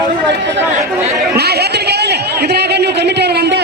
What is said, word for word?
ನಾ ಹೇಳ್ತೀನಿ ಕೇಳಿಲ್ಲ, ಇದ್ರಾಗ ನೀವು ಕಮಿಟಿ ಅವ್ರು ಬಂದು